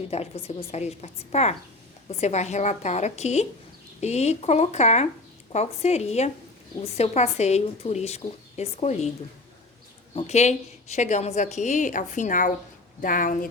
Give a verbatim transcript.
atividade que você gostaria de participar, você vai relatar aqui e colocar qual que seria o seu passeio turístico escolhido, ok? Chegamos aqui ao final da unidade.